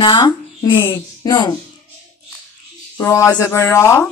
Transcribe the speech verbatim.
na, ni, nu. Raw zebra raw.